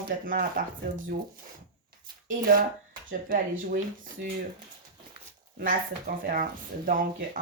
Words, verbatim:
complètement à partir du haut. Et là, je peux aller jouer sur ma circonférence. Donc,